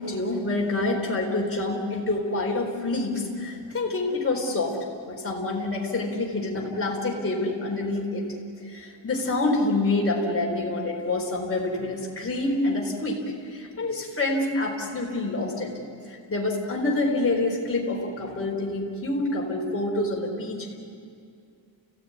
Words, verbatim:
Video where a guy tried to jump into a pile of leaves thinking it was soft, but someone had accidentally hidden a plastic table underneath it. The sound he made after landing on it was somewhere between a scream and a squeak, and his friends absolutely lost it. There was another hilarious clip of a couple taking cute couple photos on the beach